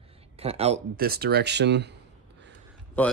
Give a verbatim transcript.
kind of out this direction. But